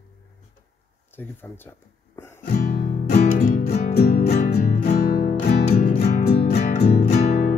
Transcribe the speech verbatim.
Take it from the top.